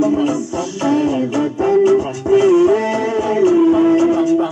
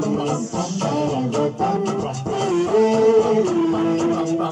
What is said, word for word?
(no speech)